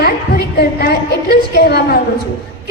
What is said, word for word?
વાત પૂરી કરતા એટલું જ કહેવા માંગુ છું